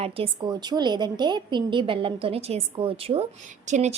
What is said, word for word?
Add చేసుకోవచ్చు, లేదంటే పిండి బెల్లంతోనే చేసుకోవచ్చు. చిన్న